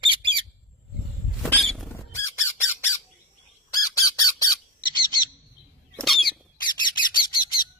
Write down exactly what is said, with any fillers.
(no speech)